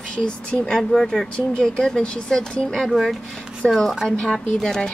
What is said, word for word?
she's Team Edward or Team Jacob, and she said Team Edward, so I'm happy that I